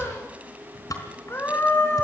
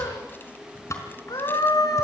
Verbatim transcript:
(no speech)